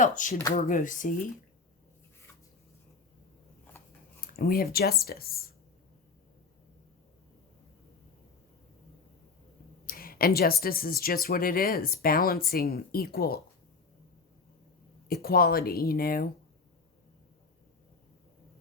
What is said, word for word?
What else should Virgo see? And we have justice. And justice is just what it is, balancing, equal, equality, you know.